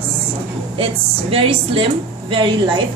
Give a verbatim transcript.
It's very slim, very light.